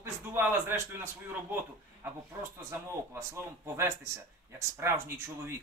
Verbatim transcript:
пиздувала зрештою на свою роботу, або просто замовкла, словом, повестися, як справжній чоловік.